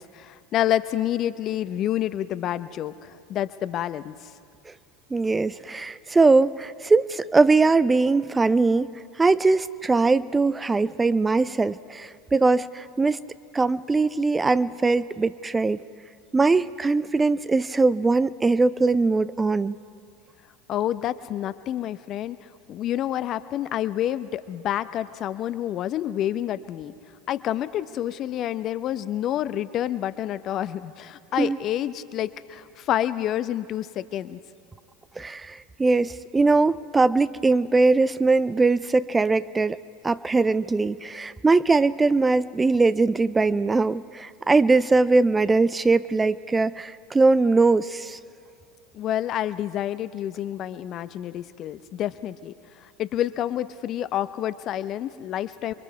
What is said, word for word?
Now let's immediately ruin it with a bad joke. That's the balance. Yes. So, since uh, we are being funny, I just tried to high five myself because missed completely and felt betrayed. My confidence is a one aeroplane mode on. Oh, that's nothing, my friend. You know what happened? I waved back at someone who wasn't waving at me. I committed socially and there was no return button at all. I aged like five years in two seconds. Yes, you know, public embarrassment builds a character, apparently. My character must be legendary by now. I deserve a medal shaped like a clone nose. Well, I'll design it using my imaginary skills. Definitely. It will come with free awkward silence, lifetime